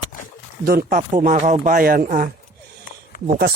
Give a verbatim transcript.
doon pa po mga kaubayan, ah, bukas